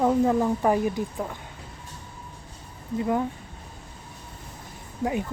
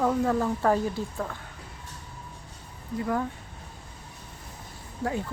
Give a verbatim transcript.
All na lang tayo dito. Di ba? Naikot